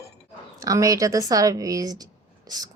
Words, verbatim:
আমরা এটাতে সার্ভিস